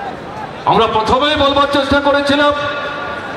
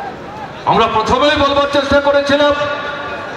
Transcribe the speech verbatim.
আমরা প্রথমেই বলবার চেষ্টা করেছিলাম